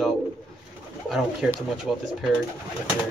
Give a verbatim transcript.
So I don't care too much about this pair.